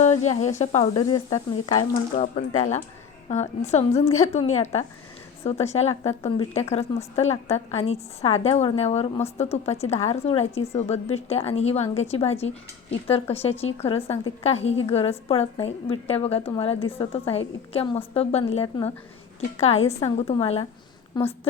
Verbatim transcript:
जे आहे अशा पावडरी असतात, म्हणजे काय म्हणतो आपण त्याला समजून घ्या तुम्ही आता. सो तशा लागतात, पण बिट्ट्या खरंच मस्त लागतात. आणि साध्या वरण्यावर मस्त तुपाची धार सोडायची, सोबत बिट्ट्या. आणि ही वांग्याची भाजी इतर कशाची खरंच सांगते काहीही गरज पडत नाही. बिट्ट्या बघा तुम्हाला दिसतच आहेत, इतक्या मस्त बनल्यात ना की कायच सांगू तुम्हाला. मस्त